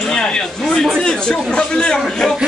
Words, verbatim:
Ну иди, в чем проблема?